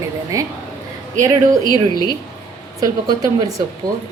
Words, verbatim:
ಇದ್ದೇನೆ. ಎರಡು ಈರುಳ್ಳಿ, ಸ್ವಲ್ಪ ಕೊತ್ತಂಬರಿ ಸೊಪ್ಪು,